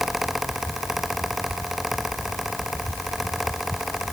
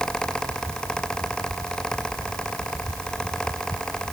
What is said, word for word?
(no speech)